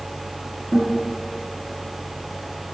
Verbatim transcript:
(no speech)